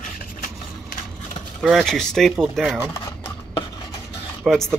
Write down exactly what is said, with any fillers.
They're actually stapled down, but it's the